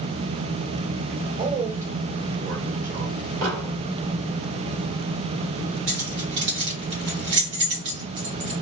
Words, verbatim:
Hold. Work the job.